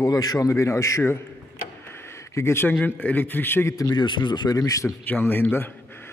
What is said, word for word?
O da şu anda beni aşıyor. Ki geçen gün elektrikçiye gittim, biliyorsunuz, söylemiştim canlı yayında.